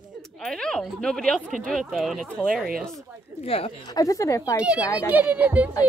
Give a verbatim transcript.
I know. Nobody else can do it though, and it's hilarious. Yeah. I just said if I tried, I